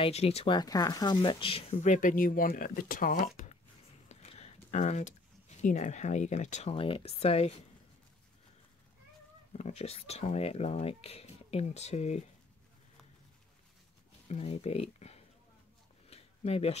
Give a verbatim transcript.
You need to work out how much ribbon you want at the top and you know how you're going to tie it. So I'll just tie it like into maybe maybe I